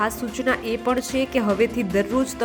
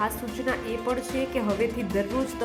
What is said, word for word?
આ સૂચના એ પણ છે કે હવેથી દરરોજ